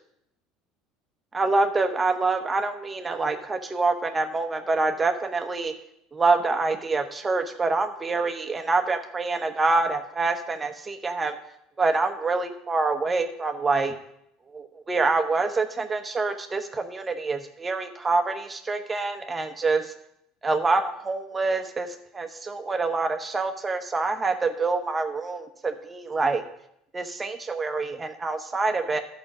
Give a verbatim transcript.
I love the, I love, I don't mean to like cut you off in that moment, but I definitely love the idea of church, but I'm very, and I've been praying to God and fasting and seeking Him, but I'm really far away from like where I was attending church. This community is very poverty stricken and just a lot of homeless, is consumed with a lot of shelter. So I had to build my room to be like this sanctuary, and outside of it,